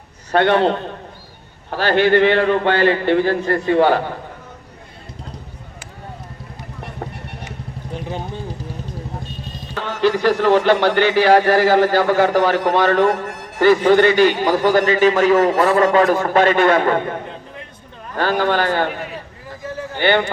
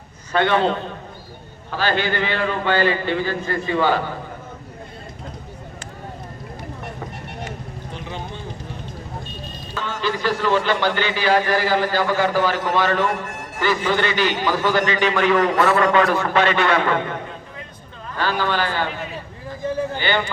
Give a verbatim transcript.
సగము పదహైదు వేల రూపాయలు డివిజన్ చేసి ఇవ్వాల. కిన్సెస్లు ఒట్ల మద్దిరెడ్డి ఆచార్య గారుల జ్ఞాపకార్థం వారి కుమారులు శ్రీ సోదిరెడ్డి మధుసూదన్ రెడ్డి మరియు వనములపాడు సుబ్బారెడ్డి గారు. ఏం